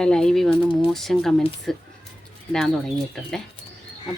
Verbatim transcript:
ലൈവിൽ വന്ന് മോശം കമൻറ്റ്സ് ഇടാൻ തുടങ്ങിയിട്ടുണ്ട്.